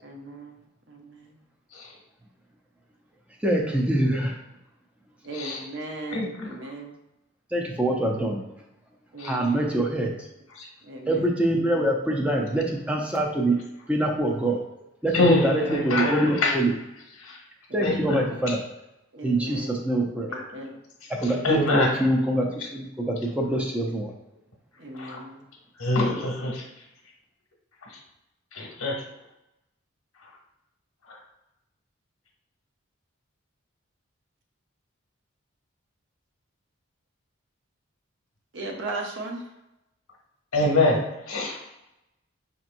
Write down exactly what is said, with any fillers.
Amen. Amen. Thank you, Jesus. Amen. Amen. Thank you for what you have done. I met your head. Amen. Everything where we are preaching tonight, let it answer to the pinnacle of God. Let it go directly to the holy of holy. Thank you, Almighty Father. In Jesus' name we pray. I congratulate all of you. Congratulations. Congratulations. God bless you, everyone. Amen. Yeah, Brother Sean. Amen.